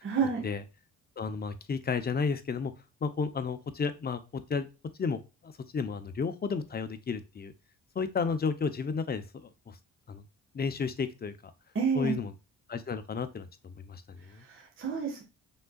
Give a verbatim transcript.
あっはい。て、あの、ま、切り替えじゃないですけども、ま、こあの、こちらま、こちらこっちでも、あ、そっちでも、あの、両方でも対応できるっていう、そういったあの状況を自分中でその、こすあの、練習していくというか、ええ。そういうのも大事なのかなっていうのはちょっと思いましたね。そうです。